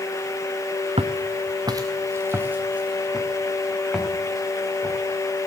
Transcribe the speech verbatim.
(no speech)